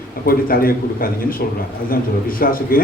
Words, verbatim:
போட்டு தலையை கொடுக்காதீங்கன்னு சொல்கிறாங்க. அதுதான் சொல்கிறேன். பிசாசுக்கு